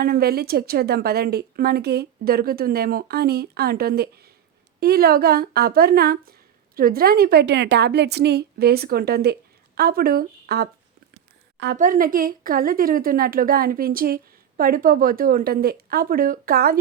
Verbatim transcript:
మనం వెళ్ళి చెక్ చేద్దాం పదండి, మనకి దొరుకుతుందేమో అని అంటుంది. ఈలోగా అపర్ణ రుద్రాని పెట్టిన టాబ్లెట్స్ని వేసుకుంటుంది. అప్పుడు అపర్ణకి కళ్ళు తిరుగుతున్నట్లుగా అనిపించి పడిపోబోతూ ఉంటుంది. అప్పుడు కావ్య